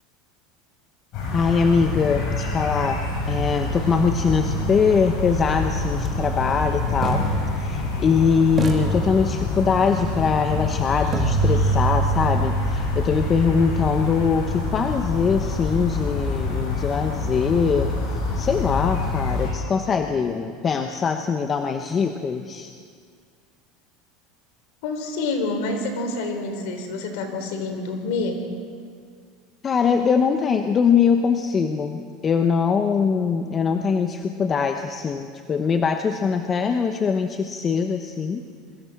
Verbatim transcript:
Ai, amiga, vou te falar, é, tô com uma rotina super pesada, assim, de trabalho e tal. E tô tendo dificuldade pra relaxar, desestressar, sabe? Eu tô me perguntando o que fazer, assim, de, de lazer. Sei lá, cara. Você consegue pensar, assim, me dar umas dicas? Consigo, mas você consegue me dizer se você tá conseguindo dormir? Cara, eu não tenho. Dormir eu consigo. Eu não, eu não tenho dificuldade, assim. Tipo, me bate o sono até relativamente cedo, assim.